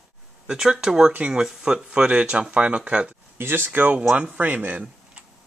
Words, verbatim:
The trick to working with foot footage on Final Cut, you just go one frame in,